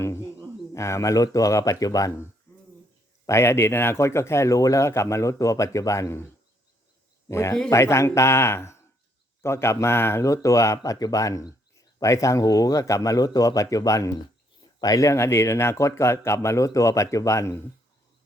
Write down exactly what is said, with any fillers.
อ่ามารู้ตัวกับปัจจุบันไปอดีตอนาคตก็แค่รู้แล้วก็กลับมารู้ตัวปัจจุบันเนี่ยไปทางตาก็กลับมารู้ตัวปัจจุบันไปทางหูก็กลับมารู้ตัวปัจจุบันไปเรื่องอดีตอนาคตก็กลับมารู้ตัวปัจจุบัน